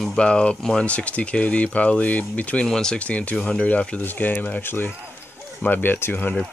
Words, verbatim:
About one sixty K D, probably between one sixty and two hundred after this game, actually. Might be at two hundred.